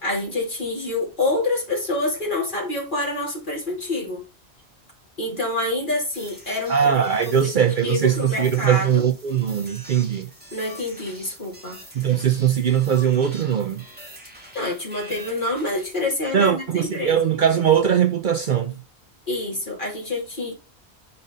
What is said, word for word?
a gente atingiu outras pessoas que não sabiam qual era o nosso preço antigo. Então, ainda assim, era um Ah, aí deu certo. Aí vocês conseguiram fazer um outro nome. Entendi. Não entendi, desculpa. Então, vocês conseguiram fazer um outro nome. Não, a gente manteve o nome, mas a gente cresceu. Não, no caso, uma outra reputação. Isso. A gente atingiu...